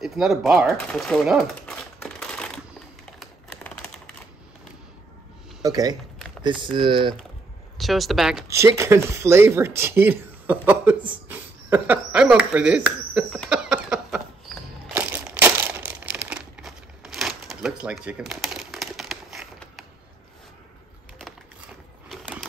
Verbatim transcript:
It's not a bar. What's going on? Okay, this uh show us the bag. Chicken flavored Cheetos. I'm up for this. Looks like chicken.